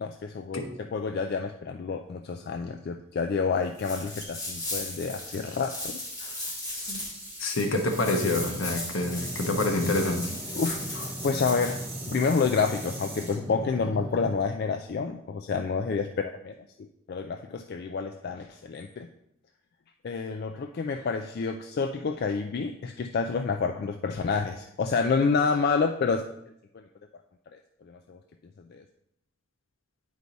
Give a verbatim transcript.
No, es que ese juego, ese juego ya llevan esperándolo muchos años. Yo ya llevo ahí quemando el G T A cinco desde hace rato. Sí, ¿qué te pareció? O sea, ¿qué, qué te pareció interesante? Uf, pues a ver, primero los gráficos, aunque pues supongo que es normal por la nueva generación, o sea, no debería esperar menos, pero los gráficos que vi igual están excelentes. Eh, lo otro que me pareció exótico que ahí vi es que está solo en jugar con dos personajes. O sea, no es nada malo, pero es